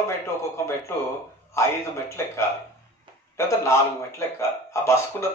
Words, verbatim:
మెట్టు ఒక్కొక్క మెట్లు ఐదు మెట్లు ఎక్కాలి, లేకపోతే నాలుగు మెట్లు ఎక్కాలి. ఆ బస్కున్న